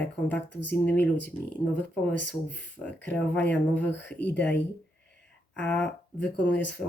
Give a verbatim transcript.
kontaktów z innymi ludźmi, nowych pomysłów, kreowania nowych idei, a wykonuje swoją